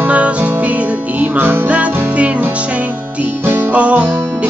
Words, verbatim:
must be the E minor, nothing changed. D, O.